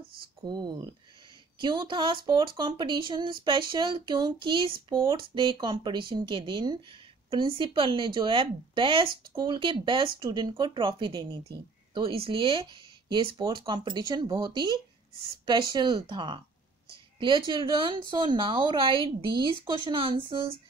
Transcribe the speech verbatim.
School. क्यों था sports competition special? क्योंकि स्पोर्ट्स डे कंपटीशन के दिन प्रिंसिपल ने जो है बेस्ट स्कूल के बेस्ट स्टूडेंट को ट्रॉफी देनी थी, तो इसलिए ये स्पोर्ट्स कंपटीशन बहुत ही स्पेशल था। Clear children? So now right these question answers